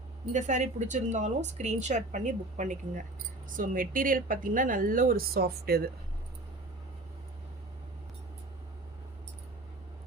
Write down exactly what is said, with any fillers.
இந்த saree பிடிச்சிருந்தாலும் screenshot பண்ணி புக் பண்ணிக்கோங்க. ஸோ மெட்டீரியல் பார்த்தீங்கன்னா நல்ல ஒரு சாஃப்ட் இது.